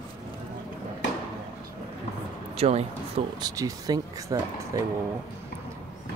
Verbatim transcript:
Johnny, thoughts? Do you think that they will